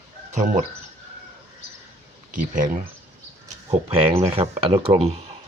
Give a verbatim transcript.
ทั้งหมดกี่แผงหกแผงนะครับอนุกรม